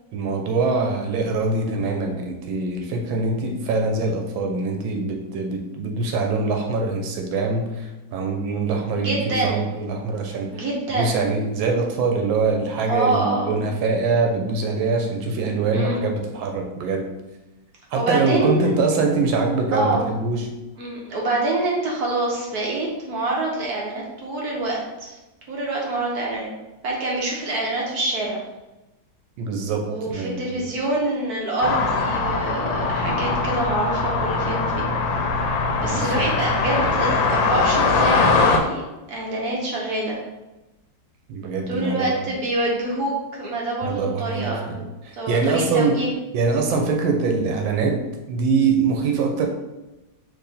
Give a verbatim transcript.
الموضوع لا ارادي تماما. انت الفكره ان انت فعلا زي الاطفال، ان انت بت بت بتدوسي على اللون الاحمر. انستجرام معمول باللون الاحمر، اليوتيوب معمول جدا باللون الاحمر عشان تدوسي جدا. عليه زي الاطفال، اللي هو الحاجه اللي اه. لونها فاقع بتدوسي عليها عشان تشوفي الوان امم. وحاجات بتتحرك بجد. حتى لو وبعدين الكونتنت اصلا انت مش عاجبك او ما اه. بتحبوش. مم. وبعدين انت خلاص بقيت معرض لإعلانات طول الوقت، طول الوقت معرض لإعلانات. بعد كان بيشوف الإعلانات في الشارع بالظبط وفي يعني. التلفزيون الأرضي وحاجات كده معروفة كل فين وفين. بس الواحد بقى بالظبط بجد أربعة وعشرين ساعة حواليه إعلانات شغالة بجد طول الوقت الموضوع. بيوجهوك. ما ده الله برضو يكون في طريقة، عونك. يعني طريقة اصلا توجيه. يعني اصلا فكره الاعلانات دي مخيفه اكتر.